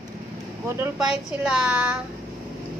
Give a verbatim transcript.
Model fight sila.